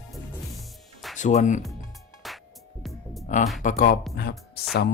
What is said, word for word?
ส่วนประกอบนะครับสำ